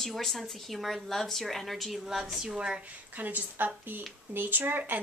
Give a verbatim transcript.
your sense of humor, loves your energy, loves your kind of just upbeat nature, and